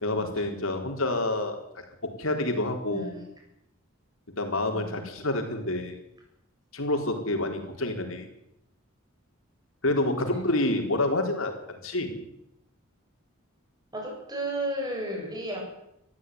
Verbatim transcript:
내가 봤을 때 진짜 혼자 약간 복해야 되기도 하고 음. 일단 마음을 잘 추스려야 될 텐데 친구로서 그게 많이 걱정이 되네. 그래도 뭐 가족들이 뭐라고 하지는 않- 않지. 가족들이